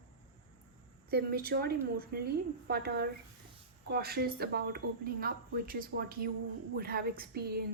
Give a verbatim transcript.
They're mature emotionally but are cautious about opening up, which is what you would have experienced